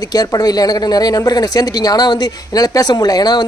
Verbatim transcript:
அதுக்கு ஏற்படவே இல்லை. எனக்கு நிறைய நண்பர்கள் எனக்கு சேர்ந்துட்டீங்க. ஆனால் வந்து என்னால் பேச முடியல. ஏன்னா வந்து